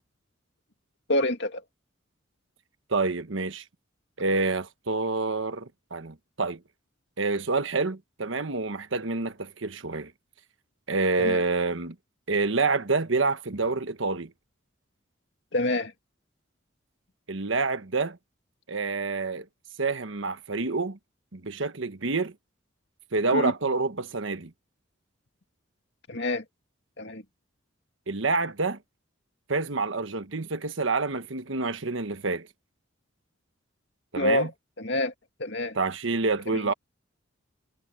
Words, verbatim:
دور انت بقى. طيب ماشي. آه، اختار انا. طيب. آه، سؤال حلو تمام ومحتاج منك تفكير شوية. تمام. آه، اللاعب ده بيلعب في الدوري الإيطالي. تمام. اللاعب ده آه، ساهم مع فريقه بشكل كبير في دوري مم. أبطال أوروبا السنة دي. تمام. تمام. اللاعب ده فاز مع الأرجنتين في كأس العالم ألفين واتنين وعشرين اللي فات. تمام. اه، تمام. تمام. تعشيل يا طويل. جميل.